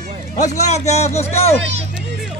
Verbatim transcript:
Let's loud, guys. Let's go.